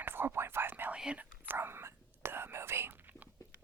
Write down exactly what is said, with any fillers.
four point five million from the movie.